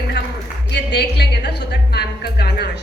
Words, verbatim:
हम ये देख लेंगे ना, सो दैट मैम का गाना आ